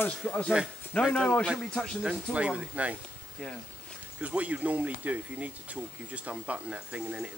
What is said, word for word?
I was, I was yeah. like, no, no, no, I shouldn't be touching this at all. Don't play with it, no. Yeah. Because what you'd normally do, if you need to talk, you just unbutton that thing and then it